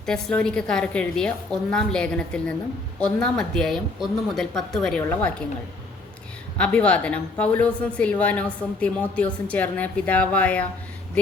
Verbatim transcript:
തെസ്സലോനിക്കക്കാർക്ക് എഴുതിയ ഒന്നാം ലേഖനത്തിൽ നിന്നും ഒന്നാം അധ്യായം ഒന്ന് മുതൽ പത്ത് വരെയുള്ള വാക്യങ്ങൾ. അഭിവാദനം. പൗലോസും സിൽവാനോസും തിമോത്തിയോസും ചേർന്ന് പിതാവായ